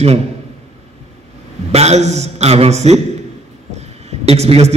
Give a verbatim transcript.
base avancée, expérience